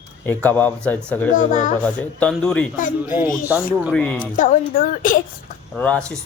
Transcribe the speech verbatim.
हे कबाब्स आहेत सगळे वेगवेगळ्या प्रकारचे. तंदुरी, हो तंदुरी, राशी